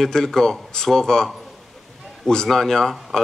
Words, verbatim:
Nie tylko słowa uznania, ale